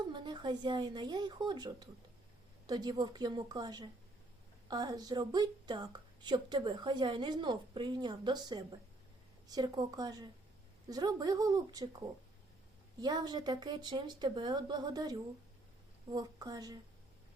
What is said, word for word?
В мене хазяїна, я й ходжу тут. Тоді вовк йому каже: а зробить так, щоб тебе хазяїн і знов прийняв до себе. Сірко каже: зроби, голубчику, я вже таки чимсь тебе отблагодарю. Вовк каже: